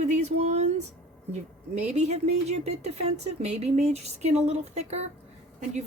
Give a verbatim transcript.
these wands. You maybe have made you a bit defensive, maybe made your skin a little thicker, and you've